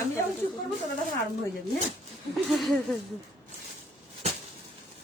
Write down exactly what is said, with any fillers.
আমি যখন চুপ করবো তোরা তখন আরম্ভ হয়ে যাবি। হ্যাঁ